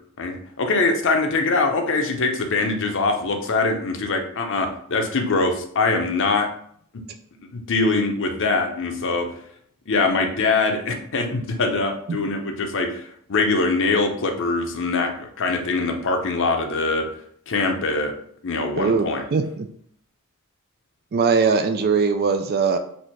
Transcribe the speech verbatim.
I, okay, it's time to take it out. Okay, she takes the bandages off, looks at it, and she's like, uh-uh, that's too gross. I am not dealing with that. And so, yeah, my dad ended up doing it with just like regular nail clippers and that kind of thing in the parking lot of the camp at, you know, one Ooh. point. My uh, injury was uh,